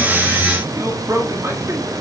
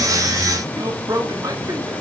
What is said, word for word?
You broke my finger.